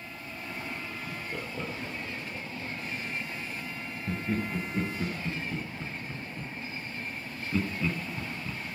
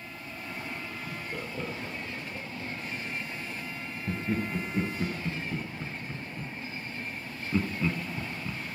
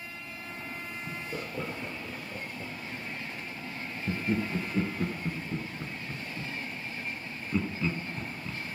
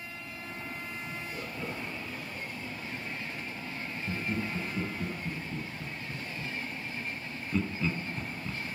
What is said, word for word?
(no speech)